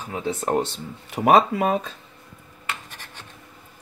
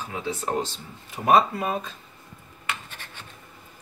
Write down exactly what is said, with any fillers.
Machen wir das aus dem Tomatenmark.